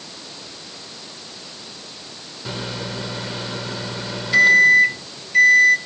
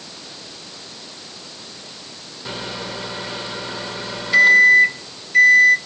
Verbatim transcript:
(no speech)